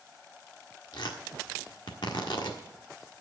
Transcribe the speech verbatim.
(no speech)